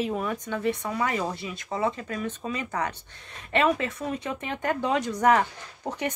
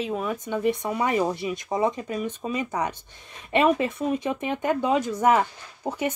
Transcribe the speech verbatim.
veio antes na versão maior, gente. Coloquem pra mim nos comentários. É um perfume que eu tenho até dó de usar, porque